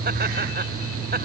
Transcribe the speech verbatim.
(no speech)